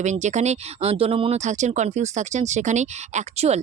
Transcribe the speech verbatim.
যেখানে দোনমনো থাকছেন, কনফিউজ থাকছেন, সেখানে অ্যাকচুয়াল